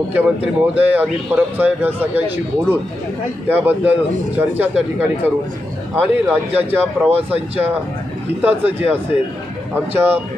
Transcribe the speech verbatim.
मुख्यमंत्री महोदय अनिल परब साहेब या सगळ्यांशी बोलून त्याबद्दल चर्चा त्या ठिकाणी करू आणि राज्याच्या प्रवाशांच्या हिताचं जे असेल आमच्या